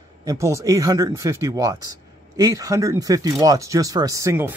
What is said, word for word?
and pulls eight hundred fifty watts. eight hundred fifty watts just for a single